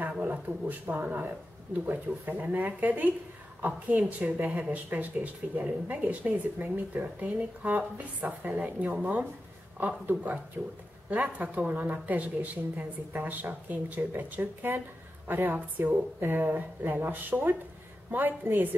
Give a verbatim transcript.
a tubusban a dugattyú felemelkedik, a kémcsőbe heves pezsgést figyelünk meg, és nézzük meg, mi történik, ha visszafele nyomom a dugattyút. Láthatóan a pezsgés intenzitása a kémcsőbe csökken, a reakció ö, lelassult, majd nézzük